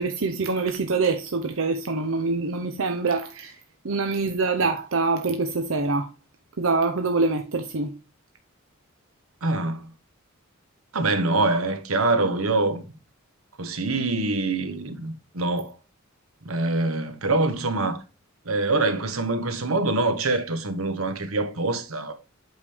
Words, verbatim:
vestirsi come vestito adesso, perché adesso non, non mi, non mi sembra una mise adatta per questa sera. Cosa, cosa vuole mettersi? Ah, vabbè, no, è chiaro, io così no. Eh, però insomma, eh, ora in questo, in questo modo no, certo, sono venuto anche qui apposta.